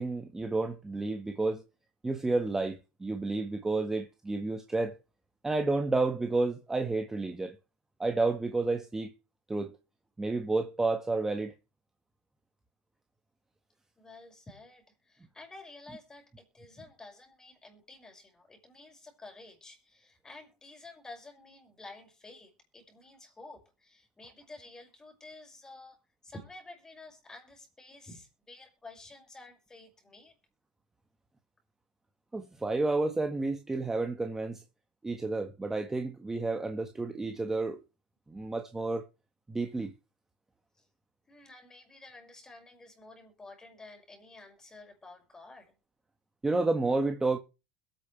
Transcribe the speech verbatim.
You don't believe because you fear life. You believe because it gives you strength. And I don't doubt because I hate religion. I doubt because I seek truth. Maybe both paths are valid. Well said. And I realize that atheism doesn't mean emptiness, you know, it means the courage. And theism doesn't mean blind faith, it means hope. Maybe the real truth is uh, somewhere between us and the space where questions and faith meet. Five hours and we still haven't convinced each other, but I think we have understood each other much more deeply. Hmm, and maybe that understanding is more important than any answer about God. You know, the more we talk,